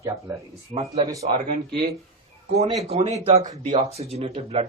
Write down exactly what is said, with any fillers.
capillaries, मतलब इस organ के कोने कोने तक डीऑक्सीजनेटेड ब्लड